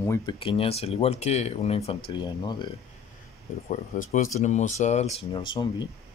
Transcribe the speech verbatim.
muy pequeñas, al igual que una infantería, ¿no? de, del juego. Después tenemos al señor zombie.